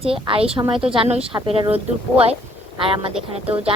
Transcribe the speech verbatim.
আর এই সময় তো জানোই সাপেরা রোদ্দুর পোয়ায়, আর আমাদের এখানে তো